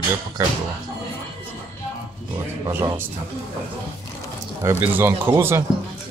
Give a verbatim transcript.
Я покажу. Вот, пожалуйста. Робинзон Крузо.